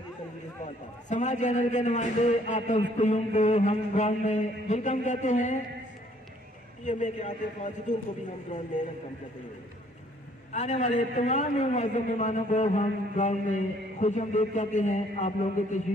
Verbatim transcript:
समाज चैनल के नुमाइंदे आतिफ कुयूम को हम ग्राउंड में वेलकम कहते हैं। ईएमए के आतिफ आजिदून को भी हम ग्राउंड में वेलकम कहते हैं। आने वाले तमाम मुअज़्ज़म मेहमानों को हम ग्राउंड में खुश आमदीद कहते हैं। आप लोगों की